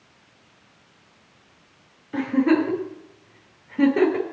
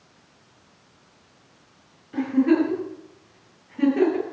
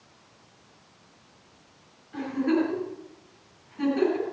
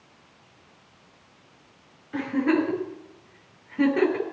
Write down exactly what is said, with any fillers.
(no speech)